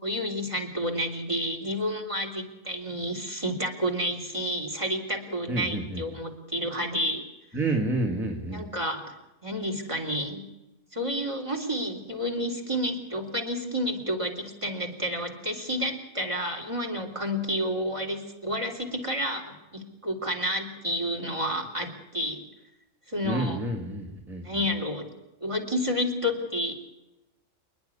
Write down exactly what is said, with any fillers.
こうユージさんと同じで、自分は絶対にしたくないし、されたくうん、うん、ないって思ってる派で、うん。うん、うん、うん、なんか、何ですかね。そういう、もし自分に好きな人、他に好きな人ができたんだったら、私だったら、今の関係を終われ、終わらせてから行くかなっていうのはあって、そうん。うん、うん、の、うん、うん。なんやろう、浮気する人って